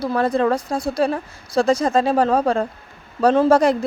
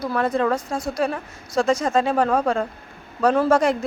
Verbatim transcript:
तुम्हाला जर एवढाच त्रास होतो ना, स्वतःच्या हाताने बनवा बरं, बनवून बघा एक